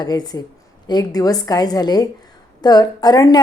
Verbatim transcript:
लागायचे. एक दिवस काय झाले तर अरण्य